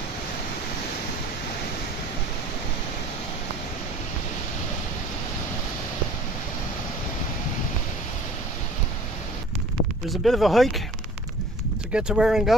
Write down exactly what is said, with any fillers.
There's a bit of a hike to get to where I'm going.